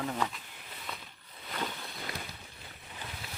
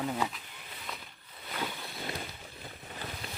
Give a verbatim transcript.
naman.